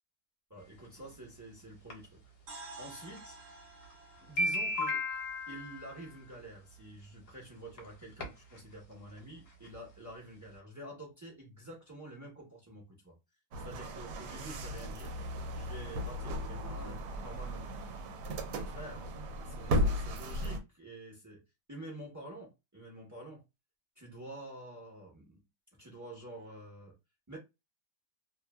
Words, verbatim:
Voilà, écoute, ça c'est le premier truc. Ensuite, disons qu'il arrive une galère. Si je prête une voiture à quelqu'un que je considère pas mon ami, il, a, il arrive une galère. Je vais adopter exactement le même comportement que toi. C'est-à-dire que au début, je vais rien dire. Je vais partir de mon frère. C'est logique et c'est humainement parlant. Humainement parlant, tu dois, tu dois genre, euh, mettre